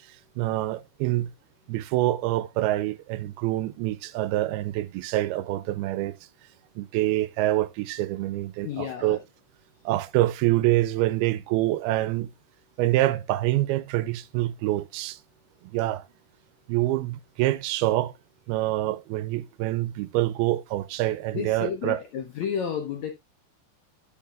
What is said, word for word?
Now, in before a bride and groom meets other and they decide about the marriage, they have a tea ceremony. Then after Yeah, after a few days, when they go and when they are buying their traditional clothes, yeah, you would get shocked uh, when you when people go outside and they they are celebrate try- every uh, good